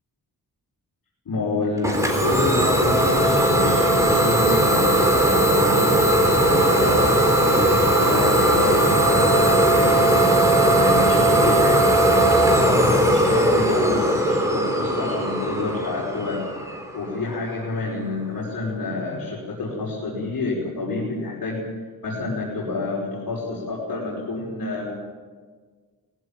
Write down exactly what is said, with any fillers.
ما هو ال- الشعور اللي هو مش مش لازم يعني يبقى الشخص يساعد مش لازم يبقى الشخص مستشعر الموضوع على قد ما قد. وفي حاجة كمان إن إن مثلا الشركات الخاصة دي كطبيب بتحتاج مثلا إنك تبقى متخصص أكتر ما تكون